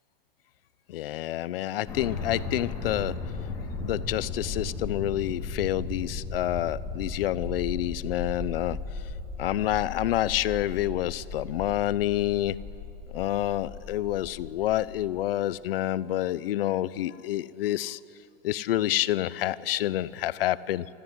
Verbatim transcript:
Yeah, man. I think I think the the justice system really failed these uh, these young ladies, man. Uh, I'm not I'm not sure if it was the money, uh, it was what it was, man. But you know, he it, this this really shouldn't ha- shouldn't have happened.